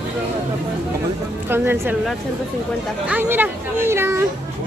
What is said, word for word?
Con el celular ciento cincuenta. ¡Ay, mira! ¡Mira!